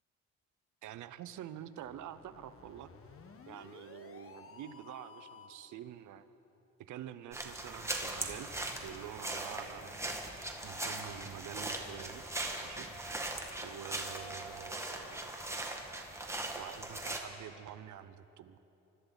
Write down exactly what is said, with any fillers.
يعني احس ان انت لا هتعرف والله. يعني هتجيب بضاعة يا باشا من الصين، تكلم ناس مثلا في المجال، تقول لهم يا جماعة انا مهتم بالمجال الفلاني، ماشي، و... وعايز مثلا حد يضمني عند الطابور.